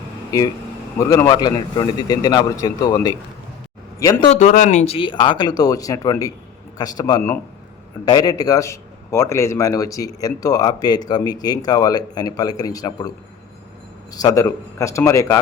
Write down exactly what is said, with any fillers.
ఈ మురుగన్ వాటలు అనేటువంటిది దినదినాభివృద్ధి చెందుతూ ఉంది. ఎంతో దూరాన్ని నుంచి ఆకలితో వచ్చినటువంటి కస్టమర్ను డైరెక్ట్గా హోటల్ యజమాని వచ్చి ఎంతో ఆప్యాయతగా మీకేం కావాలి అని పలకరించినప్పుడు సదరు కస్టమర్ యొక్క